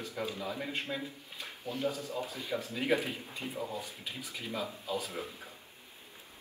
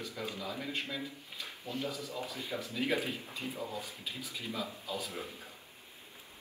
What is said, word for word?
das Personalmanagement und dass es auch sich ganz negativ auch aufs Betriebsklima auswirken kann.